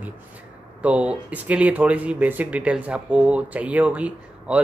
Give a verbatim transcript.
तो इसके लिए थोड़ी सी बेसिक डिटेल्स आपको चाहिए होगी। और